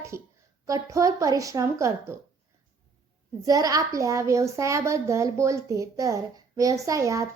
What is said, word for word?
कठोर परिश्रम करतो. जर आपल्या व्यवसायाबद्दल बोलते तर व्यवसायात